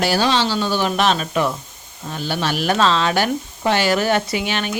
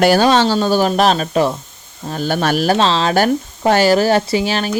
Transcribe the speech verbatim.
കടയിൽ നിന്ന് വാങ്ങുന്നത് കൊണ്ടാണ് കേട്ടോ. നല്ല നല്ല നാടൻ പയർ അച്ചിങ്ങയാണെങ്കിൽ